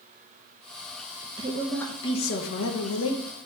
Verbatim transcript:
It will not be so forever, Lily.